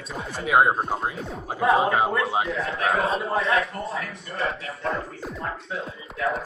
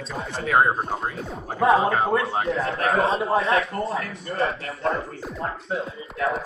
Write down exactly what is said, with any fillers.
It's in, it's in the area of recovery. I can well, feel like I'm more like this. Otherwise, that core seems good. Then what if we flex it?